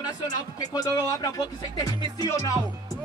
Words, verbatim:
nacional, porque quando eu abro a boca isso é interdimensional.